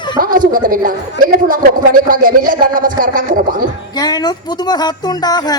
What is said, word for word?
Ang sugat namin lang. Ini pulang ko kumani pagi. Bila dan namaskar kan terbang. Jangan putu mas hatun dah.